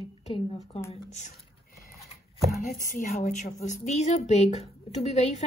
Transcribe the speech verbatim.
King of coins. Now let's see how it shuffles. These are big. To be very frank,